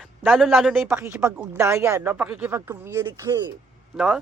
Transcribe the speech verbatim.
Lalo-lalo na yung pakikipag-ugnayan, no? Pakikipag-communicate, no?